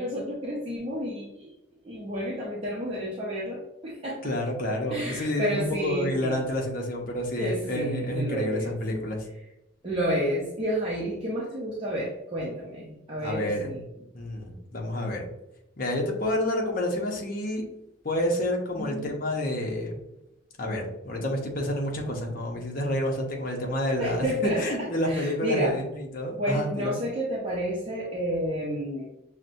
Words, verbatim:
Nosotros crecimos y y y bueno, y también tenemos derecho a verlo. Claro, claro. Sí, es Pero un poco sí, hilarante la situación, pero sí, es, eh, es- es sí, lo increíble esas es. películas. Lo es. Y ajá, ¿y qué más te gusta ver? Cuéntame. A A ver ver, si. mm, vamos a ver. Mira, yo te puedo dar una recomendación así, puede ser como el Ujú. tema de... A ver, ahorita me estoy pensando en muchas cosas, como me hiciste reír bastante con el tema de las, de las películas de Mira, Disney y todo. pues Ajá, no tírame. sé qué te parece. em,